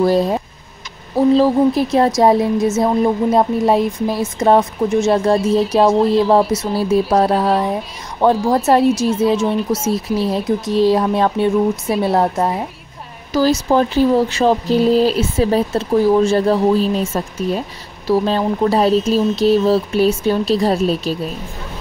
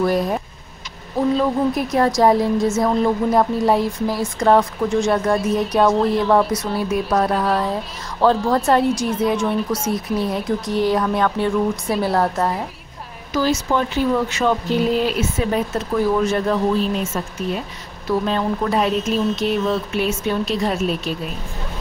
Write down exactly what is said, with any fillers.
हुए हैं, उन लोगों के क्या चैलेंजेस हैं, उन लोगों ने अपनी लाइफ में इस क्राफ्ट को जो जगह दी है क्या वो ये वापस उन्हें दे पा रहा है, और बहुत सारी चीज़ें हैं जो इनको सीखनी है क्योंकि ये हमें अपने रूट से मिलाता है। तो इस पॉटरी वर्कशॉप के लिए इससे बेहतर कोई और जगह हो ही नहीं सकती है, तो मैं उनको डायरेक्टली उनके वर्क प्लेस पे उनके घर लेके गई।